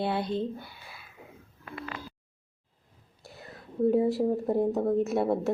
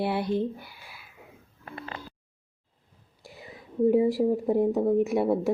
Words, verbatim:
आहे. व्हिडिओ शेवटपर्यंत बघितल्याबद्दल